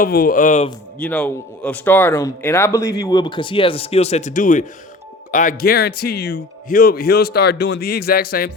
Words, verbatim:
level of, you know, of stardom, and I believe he will because he has a skill set to do it. I guarantee you he'll he'll start doing the exact same thing.